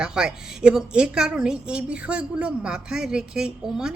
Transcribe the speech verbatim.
হয় এবং এ কারণেই এই বিষয়গুলো মাথায় রেখেই ওমান